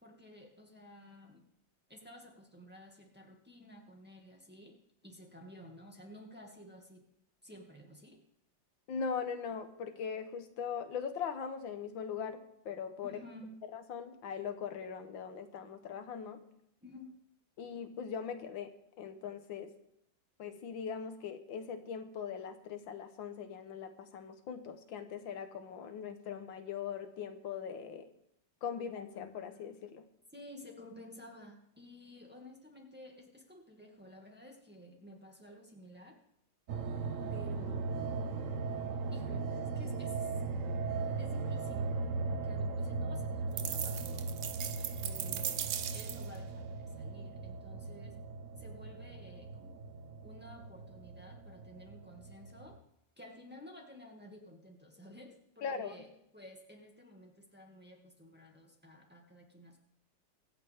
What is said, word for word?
porque, o sea, estabas acostumbrada a cierta rutina con él y así, y se cambió, ¿no? O sea, nunca ha sido así siempre, ¿o sí? No, no, no, porque justo los dos trabajamos en el mismo lugar, pero por X Ujú, razón a él lo corrieron de donde estábamos trabajando ujú. y pues yo me quedé. Entonces, pues sí, digamos que ese tiempo de las tres a las once ya no la pasamos juntos, que antes era como nuestro mayor tiempo de convivencia, por así decirlo. Sí, se compensaba. Y honestamente es, es complejo. La verdad es que me pasó algo similar. Pero, híjole, pues es que es, es, es difícil. Porque, o sea, no vas a dejar tu trabajo. Eh, él no va a dejar de salir. Entonces se vuelve eh, como una oportunidad para tener un consenso que al final no va a tener a nadie contento, ¿sabes? Claro, Porque pues en este momento están muy acostumbrados a, a cada quien a